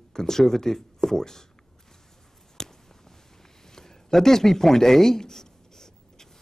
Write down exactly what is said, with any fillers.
conservative force. Let this be point A,